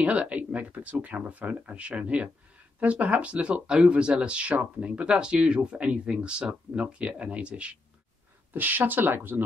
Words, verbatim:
the other eight megapixel camera phone as shown here. There's perhaps a little overzealous sharpening, but that's usual for anything sub Nokia N eight-ish. The shutter lag was annoying.